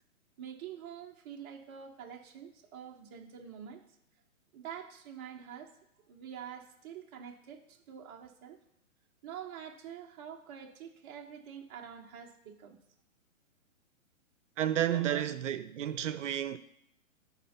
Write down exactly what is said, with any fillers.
making home feel like a collection of gentle moments that remind us we are still connected to ourselves, no matter how chaotic everything around us becomes. And then there is the intriguing